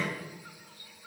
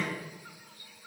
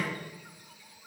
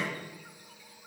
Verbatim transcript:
(no speech)